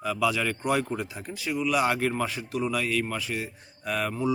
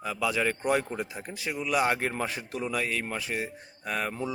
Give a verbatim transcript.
বাজারে ক্রয় করে থাকেন সেগুলো আগের মাসের তুলনায় এই মাসে মূল্য